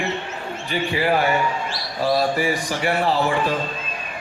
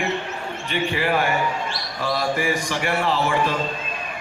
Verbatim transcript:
जे खेळ आहे ते सगळ्यांना आवडतं.